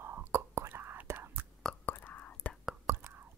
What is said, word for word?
coccolata, coccolata, coccolata.